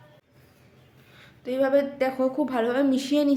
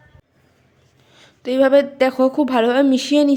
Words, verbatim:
তো এইভাবে দেখো খুব ভালোভাবে মিশিয়ে নি